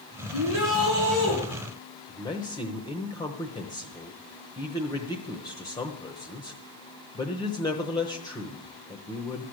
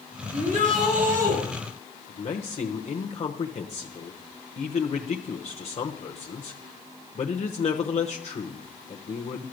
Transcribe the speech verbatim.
No! It may seem incomprehensible, even ridiculous to some persons, but it is nevertheless true that we would